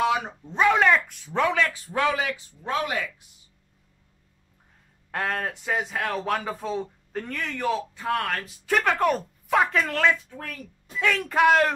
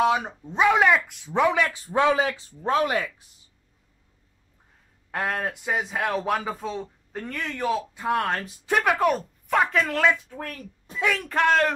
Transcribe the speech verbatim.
on Rolex, Rolex, Rolex, Rolex. And it says how wonderful the New York Times, typical fucking left-wing pinko